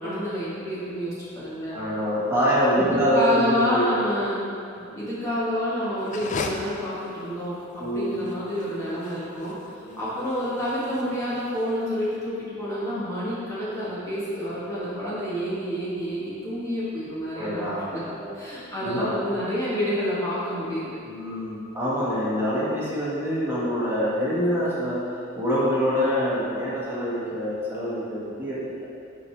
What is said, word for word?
மனதுல எப்படி இருக்குன்னு யோசிச்சு பாருங்களேன். ஆண்டவ காயம் இருக்காத இதுக்காகவா இருந்துட்டு நம்ம இதுக்காகவா நம்ம வந்து இவ்வளோ நேரம் பார்த்துட்டு இருந்தோம் அப்படிங்கிற ம். மாதிரி ஒரு நிலைமை இருக்கும். அப்புறம் தவிர்க்க முடியாத ஃபோன்னு சொல்லிட்டு தூக்கிட்டு போனாங்கன்னா, மணிக்கணக்கா அத பேசிட்டு வரக்குள்ள அந்த குழந்தை ஏங்கி, ஏங்கி, ஏங்கி தூங்கியே போயிரும் நெறைய அதேதான். நேரத்துல. அதெல்லாம் உண்மதான். வந்து நெறைய வீடுகள்ல பார்க்க முடியுது. ம். ஆமாங்க. இந்த அலைபேசி வந்து நம்மளோட நெருங்கின ச உறவுகளோட நேரம் செலவழிக்க செலவழிக்கிறத வந்து